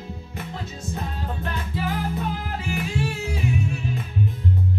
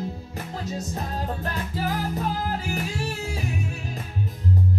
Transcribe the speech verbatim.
We'll just have a backyard party.